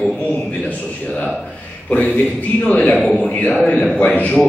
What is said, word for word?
común de la sociedad, por el destino de la comunidad en la cual yo